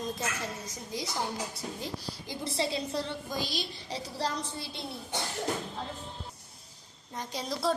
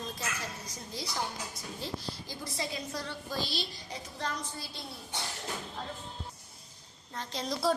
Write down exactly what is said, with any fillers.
Capture చేసింది, sound వచ్చింది. ఇప్పుడు సెకండ్ ఫ్లోర్కి పోయి ఎత్తుకుదాం స్వీటీని. నాకెందుకో